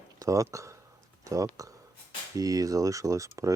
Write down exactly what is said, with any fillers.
Так, так. І залишилось при